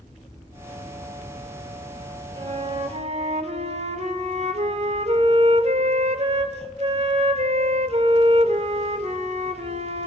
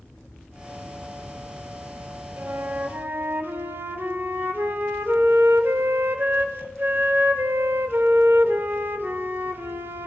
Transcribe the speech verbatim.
(no speech)